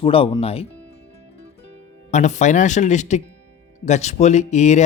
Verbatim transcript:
కూడా ఉన్నాయి. And financial district Gachibowli area